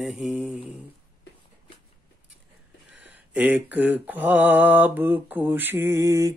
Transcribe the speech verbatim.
नहीं। एक ख्वाब खुशी